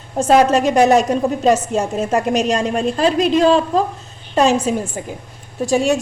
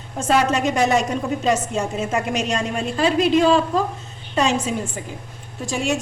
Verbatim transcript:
और साथ लगे बेल आइकन को भी प्रेस किया करें ताकि मेरी आने वाली हर वीडियो आपको टाइम से मिल सके। तो चलिए